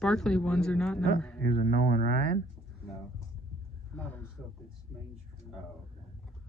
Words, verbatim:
Barkley ones are not numbered. Oh, here's a Nolan Ryan. No. Not on stuff that's mainstream. Oh, okay.